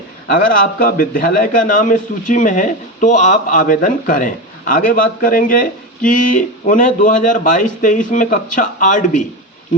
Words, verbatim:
अगर आपका विद्यालय का नाम इस सूची में है तो आप आवेदन करें। आगे बात करेंगे कि उन्हें दो हज़ार बाईस तेईस में कक्षा आठ बी